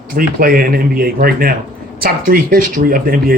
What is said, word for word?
three player in the N B A right now. Top three history of the N B A